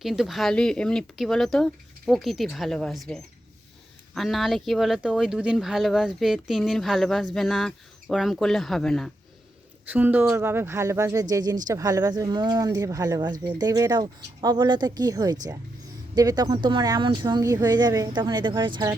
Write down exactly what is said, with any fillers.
কিন্তু ভালোই এমনি কী বলো তো প্রকৃতি ভালোবাসবে। আর নাহলে কী বলো তো ওই দুদিন ভালোবাসবে তিন দিন ভালোবাসবে না, ওরম করলে হবে না। সুন্দরভাবে ভালোবাসবে, যে জিনিসটা ভালোবাসবে মন দিয়ে ভালোবাসবে। দেখবে এটা অবলতা কী হয়েছে, দেখবে তখন তোমার এমন সঙ্গী হয়ে যাবে, তখন এদের ঘরে ছাড়া